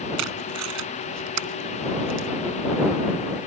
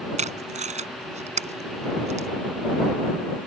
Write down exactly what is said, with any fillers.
(no speech)